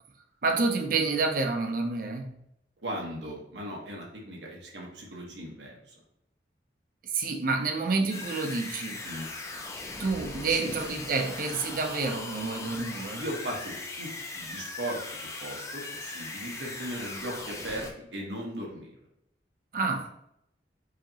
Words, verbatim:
Ma tu ti impegni davvero a non dormire? Quando? Ma no, è una tecnica e si chiama psicologia inversa. Sì, ma nel momento in cui lo dici, Mh. tu dentro di te pensi davvero che non vuoi dormire? Io faccio tutti gli sforzi che posso, possibili, per tenere gli occhi aperti e non dormire. Ah.